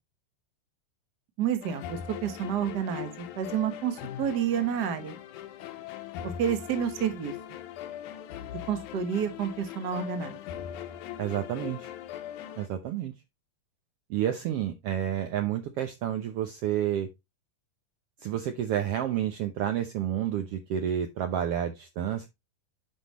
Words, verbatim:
Um exemplo, eu sou personal organizer, fazer uma consultoria na área, oferecer meu serviço de consultoria como personal organizer. Exatamente, exatamente. E assim, é é muito questão de você se você quiser realmente entrar nesse mundo de querer trabalhar à distância,